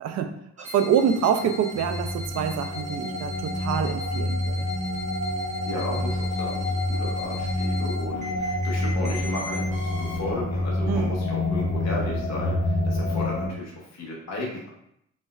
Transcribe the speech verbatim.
Von oben drauf geguckt wären das so zwei Sachen, die ich da total empfehlen würde. Ja, muss auch sagen, so gute Ratschläge und bestimmt auch nicht immer einfach zu befolgen. Also, man Mhm. muss ja auch irgendwo ehrlich sein. Das erfordert natürlich auch viel Eigenarbeit.